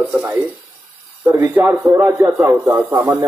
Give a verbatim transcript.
नाही तर विचार स्वराज्याचा होता. सामान्य